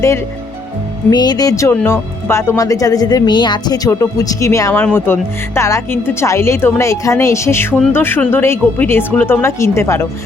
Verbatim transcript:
মেয়েদের জন্য বা তোমাদের যাদের যাদের মেয়ে আছে ছোট পুচকি মেয়ে আমার মতন, তারা কিন্তু চাইলেই তোমরা এখানে এসে সুন্দর সুন্দর এই গোপী ড্রেসগুলো তোমরা কিনতে পারো।